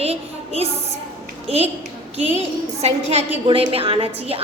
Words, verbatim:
इस एक की संख्या के गुणे में आना चाहिए।